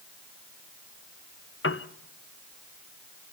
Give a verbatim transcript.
(no speech)